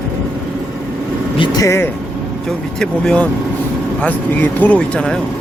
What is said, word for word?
밑에 저 밑에 보면 아, 여기 도로 있잖아요.